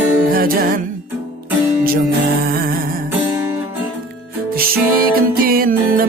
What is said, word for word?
hadan jonga kashikan tin